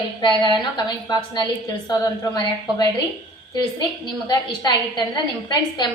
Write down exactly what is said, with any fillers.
ಅಭಿಪ್ರಾಯಗಳನ್ನು ಕಮೆಂಟ್ ಬಾಕ್ಸ್ನಲ್ಲಿ ತಿಳಿಸೋದಂತೂ ಮರೆಯಕ್ಕೆ ಹೋಗಬೇಡ್ರಿ. ತಿಳಿಸ್ರಿ. ನಿಮ್ಗೆ ಇಷ್ಟ ಆಗಿತ್ತು ಅಂದ್ರೆ ನಿಮ್ಮ ಫ್ರೆಂಡ್ಸ್